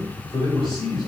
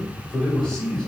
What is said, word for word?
for they will seize